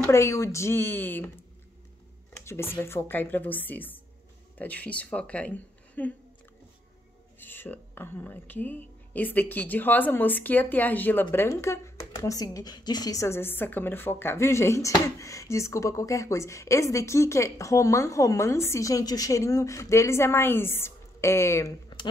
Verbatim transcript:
Comprei o de... Deixa eu ver se vai focar aí pra vocês. Tá difícil focar, hein? Deixa eu arrumar aqui. Esse daqui de rosa mosqueta e argila branca. Consegui... Difícil às vezes essa câmera focar, viu, gente? Desculpa qualquer coisa. Esse daqui que é Roman Romance, gente, o cheirinho deles é mais... É...